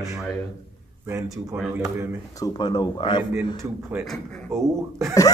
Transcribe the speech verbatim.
Right here. Brandon two point oh, you feel me? two point oh. Brandon two point oh.